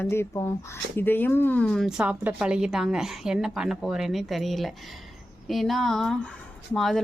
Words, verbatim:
வந்து இப்போ இதையும் சாப்பிட பழகிட்டாங்க. என்ன பண்ண போகிறேன்னே தெரியல. ஏன்னா மாதுளை